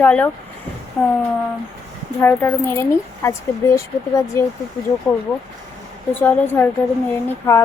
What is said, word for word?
চলো ঝাড়ু টাড়ু মেরে নিই, আজকে বৃহস্পতিবার যেহেতু পুজো করব, তো চলো ঝাড়ু টাড়ু মেরে নিই। খাওয়া